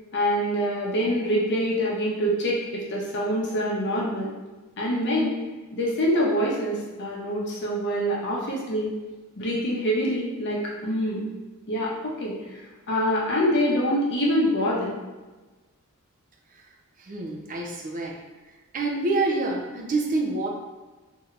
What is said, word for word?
and uh, then replay it again to check if the sounds are normal. And men, they send the voices uh, notes uh, while obviously breathing heavily, like, mm, yeah, okay. Uh, and they don't even bother. Hmm, I swear. And we are here adjusting what